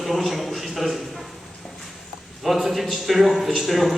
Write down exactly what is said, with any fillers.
Того, чим у шість разів. двадцять чотири до чотирьох